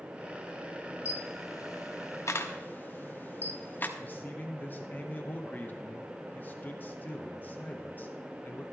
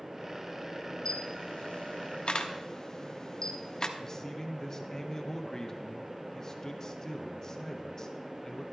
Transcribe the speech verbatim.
Receiving this amiable greeting, he stood still in silence and looked